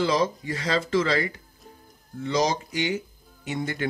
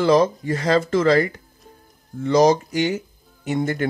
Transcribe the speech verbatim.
log, you have to write log A in the denominator.